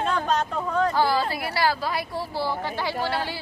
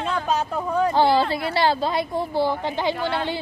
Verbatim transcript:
Nga, patuhod. Oh, sige na, bahay kubo. Kantahin mo ng